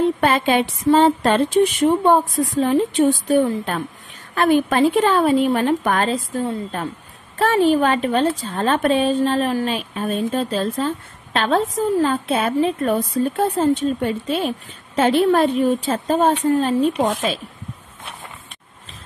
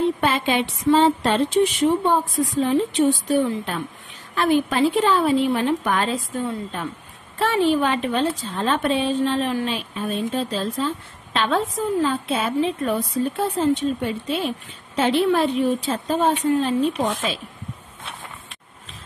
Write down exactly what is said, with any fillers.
Oil packets మనం తరచూ shoe బాక్సెస్లోని చూస్తూ ఉంటాం. అవి పనికిరావని మనం పారేస్తూ ఉంటాం. కానీ వాటి వల్ల చాలా ప్రయోజనాలు ఉన్నాయి. అవేంటో తెలుసా? టవల్స్ ఉన్న క్యాబినెట్లో సిలికా సంచులు పెడితే తడి మరియు చెత్త వాసనలన్నీ పోతాయి.